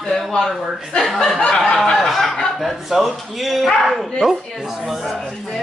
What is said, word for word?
The waterworks. That's so cute. This oh. is